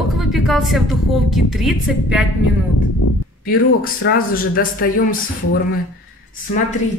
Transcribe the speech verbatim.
Пирог выпекался в духовке тридцать пять минут. Пирог сразу же достаем с формы. Смотрите.